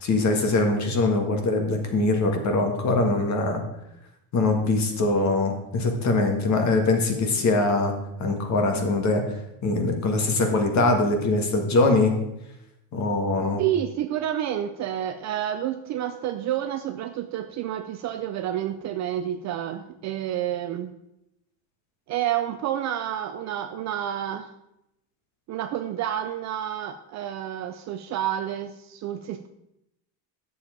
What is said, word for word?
Sì, sai, stasera non ci sono, devo guardare Black Mirror, però ancora non, non ho visto esattamente, ma eh, pensi che sia ancora, secondo te, in- con la stessa qualità delle prime stagioni? O no? Sì, sicuramente. Eh, l'ultima stagione, soprattutto il primo episodio, veramente merita. E- è un po' una, una- una- una condanna, eh, sociale sul sistema